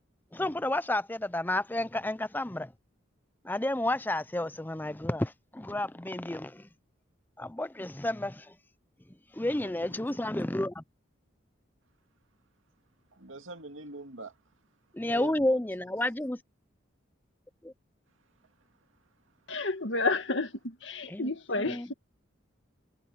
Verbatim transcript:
Some put a wash out that I think and Cassandra. I didn't wash ourselves when I grew up. Grew up, baby. I bought this summer. When you choose, I will grow up. There's something in Lumba. Near Union, I watch you. Bro,